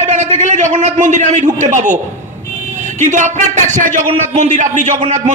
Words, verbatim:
বেড়াতে গেলে জগন্নাথ মন্দিরে আমি ঢুকতে পাবো, কিন্তু আপনার টাকসায় জগন্নাথ মন্দির, আপনি জগন্নাথ